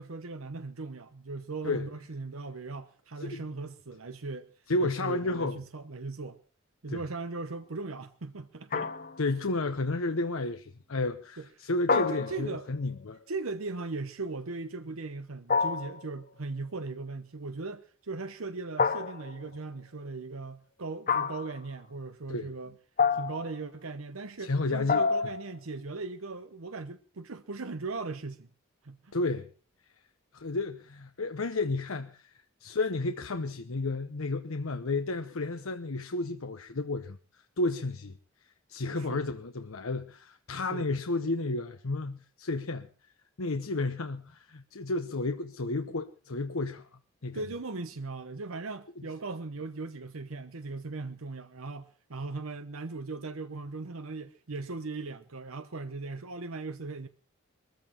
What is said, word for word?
说这个男的很重要，就是所有的很多事情都要围绕他的生和死来去。结果杀完之后来去操来去做，结果杀完之后说不重要。对，重要可能是另外一个事情。哎呦，所以这个这个很拧巴。这个地方也是我对这部电影很纠结，就是很疑惑的一个问题。我觉得就是它设定了设定了一个，就像你说的一个高就高概念，或者说这个很高的一个概念，但是这个高概念解决了一个我感觉不是不是很重要的事情。对，这而且你看，虽然你可以看不起那个那个那个漫威，但是复联三那个收集宝石的过程多清晰。几颗宝石怎么怎么来的？他那个收集那个什么碎片，那个基本上就就走一走一个过走一个过场，那个对，就莫名其妙的，就反正有告诉你有有几个碎片，这几个碎片很重要，然后然后他们男主就在这个过程中，他可能也也收集一两个，然后突然之间说哦，另外一个碎片已经